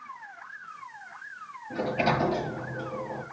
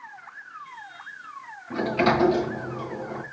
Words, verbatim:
(no speech)